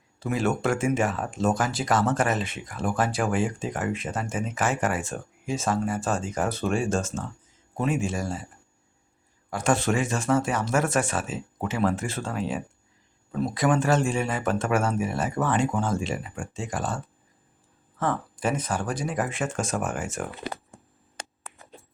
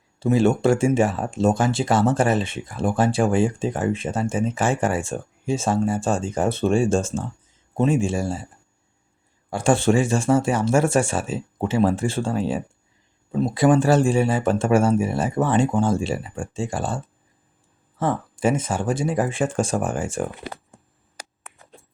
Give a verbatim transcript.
तुम्ही लोकप्रतिनिधी आहात, लोकांची कामं करायला शिका. लोकांच्या वैयक्तिक आयुष्यात आणि त्यांनी काय करायचं हे सांगण्याचा अधिकार सुरेश धसना कोणी दिलेला नाही. अर्थात सुरेश धसना ते आमदारच आहेत साधे, कुठे मंत्रीसुद्धा नाही आहेत, पण मुख्यमंत्र्याला दिलेलं नाही, पंतप्रधान दिलेलं नाही किंवा आणि कोणाला दिलेलं नाही. प्रत्येकाला हां त्यांनी सार्वजनिक आयुष्यात कसं वागायचं,